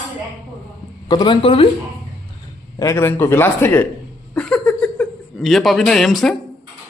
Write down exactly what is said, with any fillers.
কত র্যাঙ্ক করবি? এক র্যাঙ্ক করবি লাস্ট থেকে। ইয়ে পাবি না এমসে?